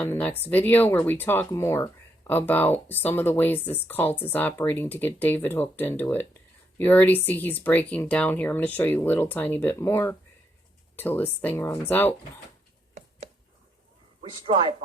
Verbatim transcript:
on the next video where we talk more about some of the ways this cult is operating to get David hooked into it. You already see he's breaking down here. I'm going to show you a little tiny bit more till this thing runs out. We strive